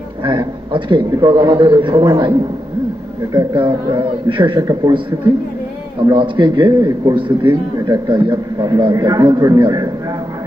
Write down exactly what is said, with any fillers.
হ্যাঁ আজকে বিকজ আমাদের সময় নাই, এটা একটা বিশেষ একটা পরিস্থিতি, আমরা আজকে গিয়ে এই পরিস্থিতি এটা একটা ইয়ে আমরা নিয়ন্ত্রণ নিয়ে আসবো।